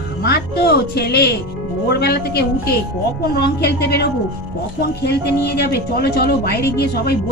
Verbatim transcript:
আমার তো ছেলে ভোরবেলা থেকে উঠে কখন রং খেলতে বেরোবো, কখন খেলতে নিয়ে যাবে, চলো চলো বাইরে গিয়ে সবাই